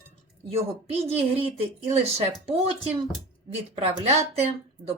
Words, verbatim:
його підігріти і лише потім відправляти до